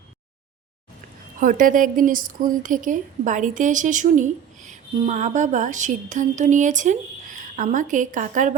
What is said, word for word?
হঠাৎ একদিন স্কুল থেকে বাড়িতে এসে শুনি মা বাবা সিদ্ধান্ত নিয়েছেন আমাকে কাকার